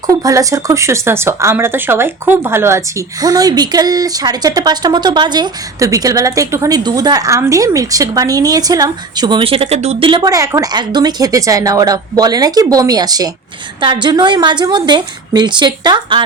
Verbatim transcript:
খুব ভালো আছো আর খুব সুস্থ আছো। আমরা তো সবাই খুব ভালো আছি। এখন ওই বিকেল সাড়ে চারটে পাঁচটা মতো বাজে। তো বিকেলবেলাতে একটুখানি দুধ আর আম দিয়ে মিল্কশেক বানিয়ে নিয়েছিলাম। শুভমী সেটাকে দুধ দিলে পরে এখন একদমই খেতে চায় না, ওরা বলে নাকি বমি আসে। তার জন্য ওই মাঝে মধ্যে মিল্কশেকটা আর